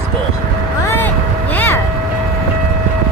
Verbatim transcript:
What? Yeah.